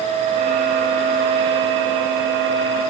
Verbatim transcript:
(no speech)